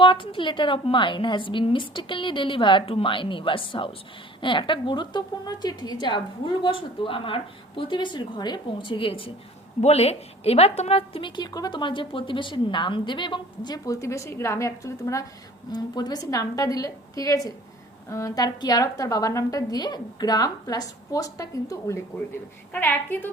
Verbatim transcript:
important letter of mine has been mistakenly delivered to my neighbor's house. একটা গুরুত্বপূর্ণ চিঠি যা ভুলবশত আমার প্রতিবেশীর ঘরে পৌঁছে গিয়েছে বলে এবার তোমরা তুমি কি করবে, তোমার যে প্রতিবেশীর নাম দেবে এবং যে প্রতিবেশী গ্রামে অ্যাকচুয়ালি তোমরা প্রতিবেশীর নামটা দিলে, ঠিক আছে, তার কেয়ার অফ তার বাবার নামটা দিয়ে গ্রাম প্লাস পোস্টটা কিন্তু উল্লেখ করে দেবে, কারণ একই তো